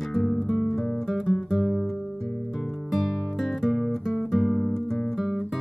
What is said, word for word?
(no speech)